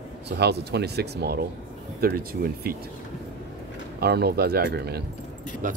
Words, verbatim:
So how's the twenty-six model, thirty-two in feet? I don't know if that's accurate, man. That's